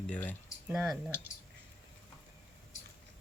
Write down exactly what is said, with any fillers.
દેવાય ના ના